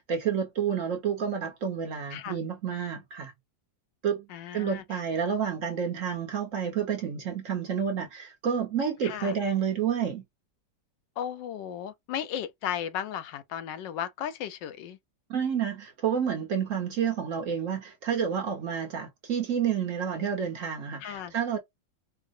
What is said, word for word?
ไปขึ้นรถตู้เนาะ รถตู้ก็มารับตรงเวลาค่ดีะ มาก ๆ ค่ะ ปุ๊บ อขึ้นรถา ไป แล้วระหว่างการเดินทางเข้าไปเพื่อไปถึงชะ คำชะโนดน่ะ ก็ไม่ติคด่ไฟะ แดงเลยด้วย โอ้โฮ ไม่เอะใจบ้างเหรอคะตอนนั้น หรือว่าก็เฉย ๆ? ไม่นะ เพราะว่าเหมือนเป็นความเชื่อของเราเองว่า ถ้าเกิดว่าออกมาจากที่ที่หนึ่งในระหว่างที่เราเดินทางอะค่ะ ค่ถะ ้าเรา